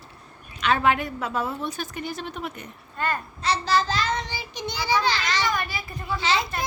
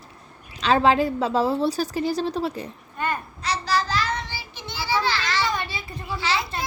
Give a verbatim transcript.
আর বাড়ি বাবা বলছে আজকে নিয়ে যাবে তোমাকে? হ্যাঁ, আর বাবা আমাদেরকে নিয়ে যাবে। আর কিছু করতে